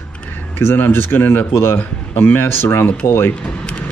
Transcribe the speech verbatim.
because then I'm just going to end up with a, a mess around the pulley.